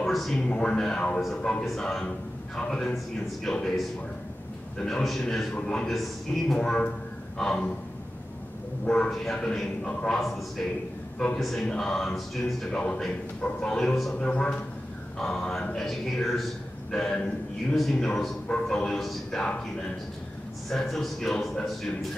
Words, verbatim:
What we're seeing more now is a focus on competency and skill-based work. The notion is we're going to see more um, work happening across the state, focusing on students developing portfolios of their work, on educators then using those portfolios to document sets of skills that students have.